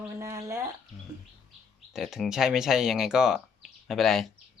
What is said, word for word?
มานานแล้วแต่ถึงใช่ไม่ใช่ยังไงก็ไม่เป็นไร